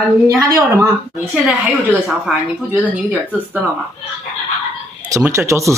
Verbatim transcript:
你还聊什么？你现在还有这个想法，你不觉得你有点自私了吗？怎么叫叫自私？